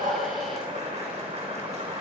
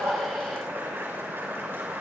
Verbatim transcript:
(no speech)